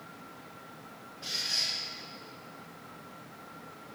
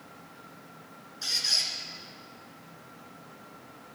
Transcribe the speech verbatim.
(no speech)